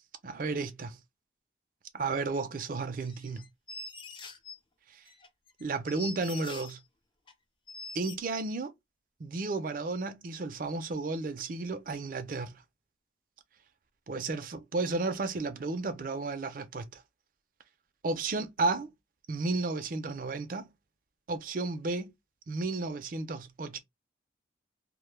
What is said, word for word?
A ver esta. A ver vos que sos argentino. La pregunta número dos. ¿En qué año Diego Maradona hizo el famoso gol del siglo a Inglaterra? Puede ser, puede sonar fácil la pregunta, pero vamos a ver la respuesta. Opción A, mil novecientos noventa. Opción B, mil novecientos ochenta.